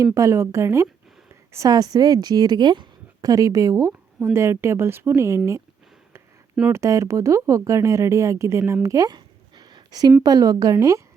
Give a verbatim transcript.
Simple ಒಗ್ಗರಣೆ. ಸಾಸಿವೆ, ಜೀರಿಗೆ, ಕರಿಬೇವು, ಒಂದೆರಡು ಟೇಬಲ್ ಸ್ಪೂನ್ ಎಣ್ಣೆ. ನೋಡ್ತಾ ಇರ್ಬೋದು ಒಗ್ಗರಣೆ ರೆಡಿ ಆಗಿದೆ ನಮಗೆ. ಸಿಂಪಲ್ ಒಗ್ಗರಣೆ